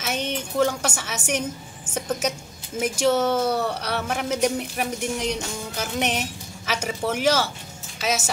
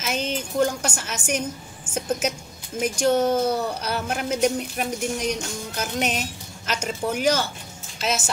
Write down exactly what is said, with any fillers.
ay kulang pa sa asim sapagkat medyo uh, marami, marami din ngayon ang karne at repolyo. Kaya sa